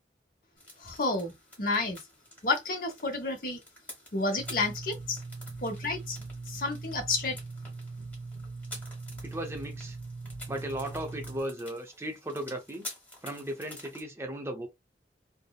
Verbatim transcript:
Oh, nice. What kind of photography? Was it landscapes? Portraits? Something abstract? It was a mix, but a lot of it was uh, street photography from different cities around the world.